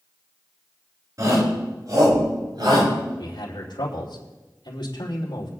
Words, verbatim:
She had her troubles and was turning them over.